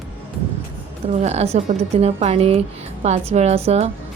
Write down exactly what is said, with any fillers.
तर बघा अशा पद्धतीनं पाणी पाच वेळा असं